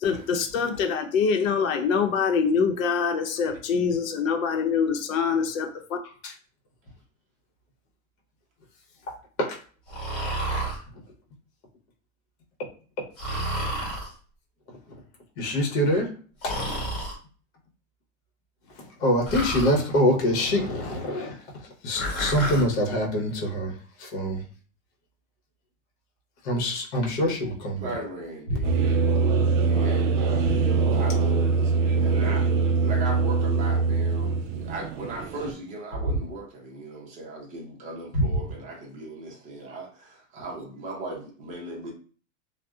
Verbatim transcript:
the, the stuff that I did know, like nobody knew God except Jesus, and nobody knew the Son except the Father. Is she still there? Oh, I think she left. Oh, okay. She something must have happened to her phone. I'm I'm sure she will come back. Like I work a lot now. I when I first, you know, I wasn't working. You know what I'm saying? I was getting unemployment. I could be on this thing. I I was my wife mainly with.